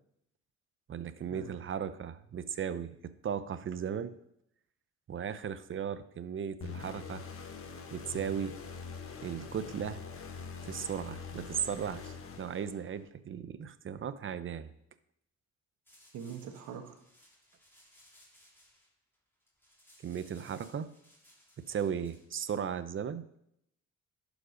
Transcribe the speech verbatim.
ولا كمية الحركة بتساوي الطاقة في الزمن؟ وآخر اختيار كمية الحركة بتساوي الكتلة في السرعة. ما تتسرعش، لو عايز نعيد لك الاختيارات هعيدها لك. كمية الحركة كمية الحركة بتساوي ايه؟ السرعة على الزمن